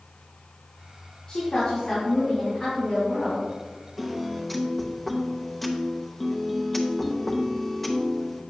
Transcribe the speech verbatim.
She felt herself moving in an unreal world.